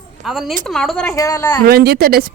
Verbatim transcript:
ಅದನ್ನ ನಿಂತು ಮಾಡೋದರ ಹೇಳಲ್ಲ ರಂಜಿತ